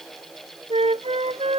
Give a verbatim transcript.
(no speech)